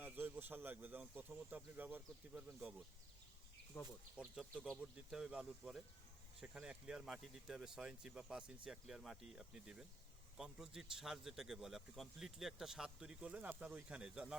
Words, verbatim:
জৈব সার লাগবে, যেমন প্রথমত আপনি ব্যবহার করতে পারবেন গোবর গোবর পর্যাপ্ত গোবর দিতে হবে বালুর পরে, সেখানে এক লেয়ার মাটি দিতে হবে, ছয় ইঞ্চি বা পাঁচ ইঞ্চি এক লেয়ার মাটি আপনি দিবেন। কম্পোজিট সার যেটাকে বলে, আপনি কমপ্লিটলি একটা সার তৈরি করলেন আপনার ওইখানে